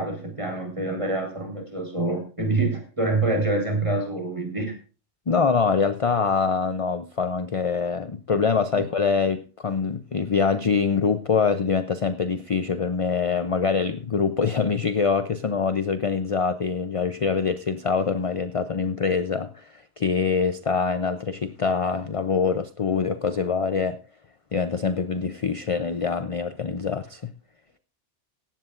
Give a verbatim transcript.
effettivamente andare a fare un viaggio da solo, quindi dovrei poi viaggiare sempre da solo, quindi... No, no, in realtà no, fanno anche... Il problema, sai qual è? Quando i viaggi in gruppo eh, diventa sempre difficile per me, magari il gruppo di amici che ho che sono disorganizzati, già riuscire a vedersi il sabato ormai è diventata un'impresa, chi sta in altre città, lavoro, studio, cose varie, diventa sempre più difficile negli anni organizzarsi.